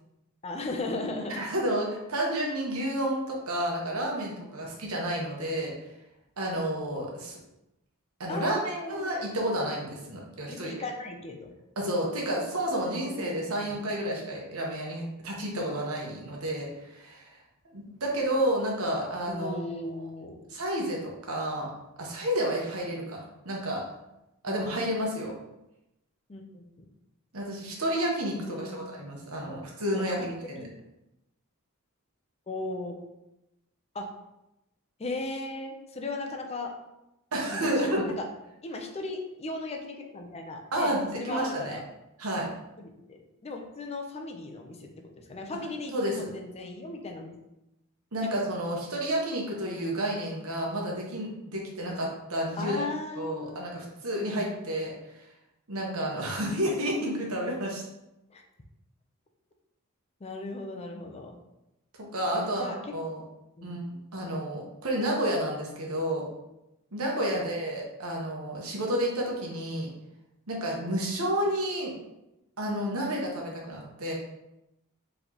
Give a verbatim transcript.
ああの、単純に牛丼とか、なんかラーメンとかが好きじゃないので、あの、すあの、ラーメンは行ったことはないんですよ、一人で。行かないけど。あ、そう、てか、そもそも人生でさん、よんかいぐらいしかラーメン屋に立ち入ったことはないので、だけど、なんか、あの、おー。サイゼとか、あ、サイゼは入れるか。なんか、あ、でも入れますよ。うんうんうん。私、一人焼肉とかしたことあります。あの、普通の焼肉店で。おー。あ、へえ、それはなかなか珍しい。なんか、今一人用の焼肉屋さんみたいな、ね、ああ、できましそれはたね。はい。一人で。でも普通のファミリーのお店ってことですかね。ファミリーで行ってもそうです。全然いいよみたいなお店。なんかその、一人焼肉という概念がまだでき、できてなかったあにじゅう代の頃、あ、なんか普通に入って、なんかあの、焼肉食べました。ー、なるほど、なるほど。とか、あとあ、じゃあ結構、の、うん、うん、あの、これ名古屋なんですけど、名古屋で、あの、仕事で行った時に、なんか無性に、あの、鍋が食べたくなって、